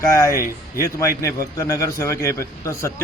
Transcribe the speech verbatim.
काय हेच माहीत नाही. फक्त नगरसेवक हे फक्त सत्य